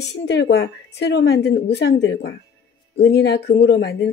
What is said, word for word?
신들과 새로 만든 우상들과 은이나 금으로 만든